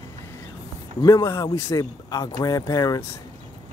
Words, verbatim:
Remember how we said our grandparents